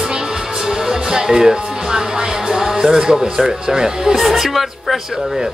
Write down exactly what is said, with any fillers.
Eat it. Sammy's cooking. Serve it. Serve it. It's too much pressure. Serve it.